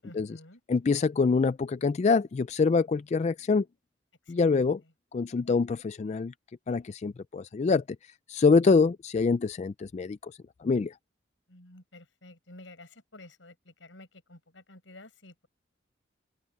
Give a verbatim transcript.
Entonces, Ujú. empieza con una poca cantidad y observa cualquier reacción, y ya luego Excelente. consulta a un profesional que para que siempre puedas ayudarte, sobre todo si hay antecedentes médicos en la familia. Mm, perfecto. Y mira, gracias por eso, de explicarme que con poca cantidad sí